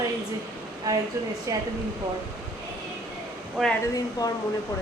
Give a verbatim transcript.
এই যে আরেকজন এসছে এতদিন পর, ওর এতদিন পর মনে পড়ে